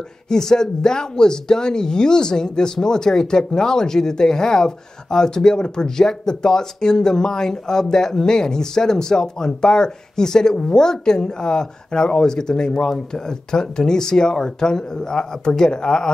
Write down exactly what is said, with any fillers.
He said that was done using this military technology that they have uh, to be able to project the thoughts in the mind of that man. He set himself on fire. He said it worked in, uh, and I always get the name wrong, Tunisia or Tun, I forget it. I,